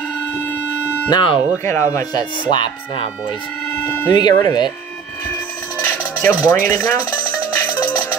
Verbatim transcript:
Now, look at how much that slaps now, boys. Let me get rid of it. See how boring it is now?